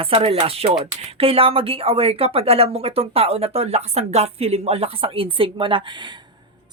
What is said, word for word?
sa relasyon. Kailangan maging aware ka pag alam mong itong tao na to, lakas ng gut feeling mo, ang lakas ng instinct mo na